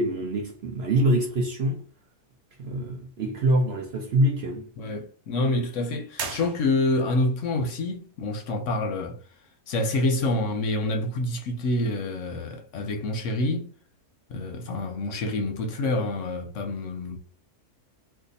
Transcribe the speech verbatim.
mon ex- ma libre expression euh, éclore dans l'espace public. Ouais, non, mais tout à fait. Sachant que un autre point aussi, bon, je t'en parle, euh, c'est assez récent, hein, mais on a beaucoup discuté euh, avec mon chéri, euh, enfin mon chéri, mon pot de fleurs, hein, euh, pas mon,